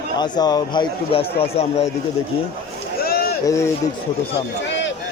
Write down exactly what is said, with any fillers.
আচ্ছা ভাই একটু ব্যস্ত আছে, আমরা এদিকে দেখি, এদিক ছোট সামনে।